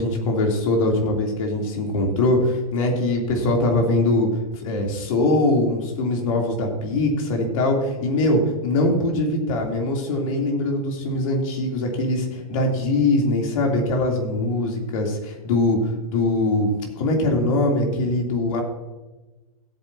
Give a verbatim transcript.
A gente conversou da última vez que a gente se encontrou, né, que o pessoal tava vendo é, Soul, uns filmes novos da Pixar e tal, e meu, não pude evitar, me emocionei lembrando dos filmes antigos, aqueles da Disney, sabe, aquelas músicas do, do, como é que era o nome, aquele do